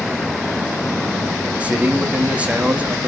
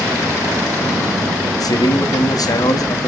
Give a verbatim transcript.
City within the sound of the